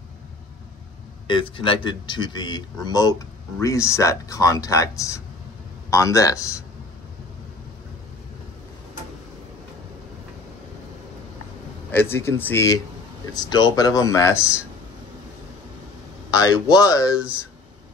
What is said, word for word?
is connected to the remote reset contacts on this. As you can see, it's still a bit of a mess. I was